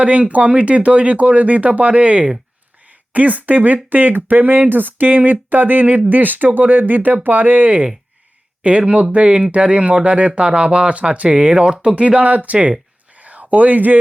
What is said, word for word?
Monitoring committee তৈরি করে দিতে পারে, কিস্তিভিত্তিক পেমেন্ট স্কিম ইত্যাদি নির্দিষ্ট করে দিতে পারে। এর মধ্যে ইন্টারিম অর্ডারে তার আভাস আছে। এর অর্থ কি দাঁড়াচ্ছে? ওই যে